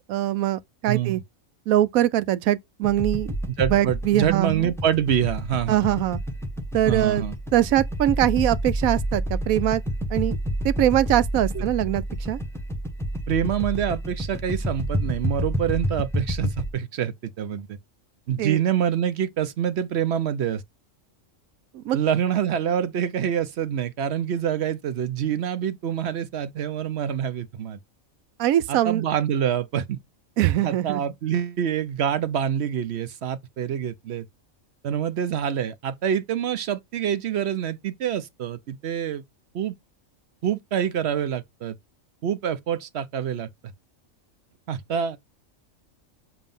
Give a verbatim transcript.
अ, मग काय ते हं. लवकर करतात. झट मंगनी बट झटपट, झट बिहा मांगनी पट बिहा. हां, हां, हां, हां, हां. हां. तर हां, हां, अ, हां. तशात पण काही अपेक्षा असतात त्या प्रेमात आणि ते प्रेमात जास्त असतं ना लग्नापेक्षा? प्रेमामध्ये अपेक्षा काही संपत नाही. मरोपर्यंत अपेक्षाच अपेक्षा आहेत त्याच्यामध्ये. तेच. जीने मरने की कसमें ते प्रेमामध्ये असतं. मग लग्न झाल्यावर ते काही असत नाही. कारण की जगायचंच आहे. जीना भी तुम्हारे साथ है और मरना भी तुम्हारे. आणि आता सम बांधलोय आपण. आता आपली एक गाठ बांधली गेली आहे. सात फेरे घेतलेत. तर मग ते झालंय. आता इथे मग शपथी घ्यायची गरज नाही. तिथे असतं. तिथे खूप, खूप काही करावे लागतात. खूप एफर्ट्स टाकावे लागतात. आता